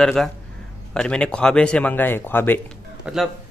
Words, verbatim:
का, और मैंने ख्वाबे से मंगाए, ख्वाबे मतलब